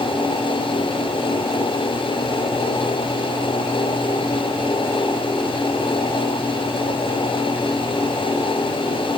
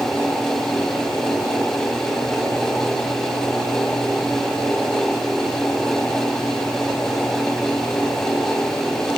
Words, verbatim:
(no speech)